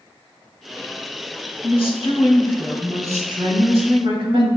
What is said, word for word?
Mister Windfield most strenuously recommended